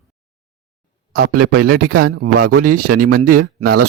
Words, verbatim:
आपले पहिले ठिकाण वाघोली शनी मंदिर नाला